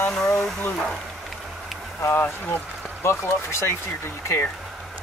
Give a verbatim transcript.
On-road loop. Uh, you want to buckle up for safety, or do you care?